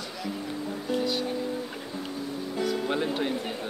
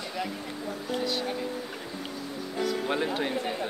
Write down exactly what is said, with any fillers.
Valentine's is a